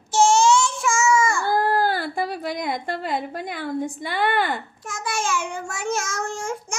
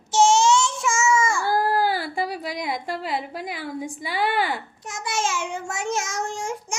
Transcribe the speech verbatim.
तपाईँहरू पनि आउनुहोस् ल।